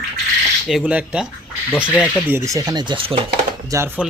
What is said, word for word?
এগুলো একটা দশ টাকা একটা দিয়ে দিছে এখানে অ্যাডজাস্ট করে, যার ফলে